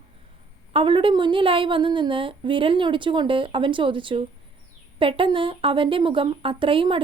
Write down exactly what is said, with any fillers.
അവളുടെ മുന്നിലായി വന്നു നിന്ന് വിരൽ ഞൊടിച്ചുകൊണ്ട് അവൻ ചോദിച്ചു. പെട്ടെന്ന് അവൻ്റെ മുഖം അത്രയും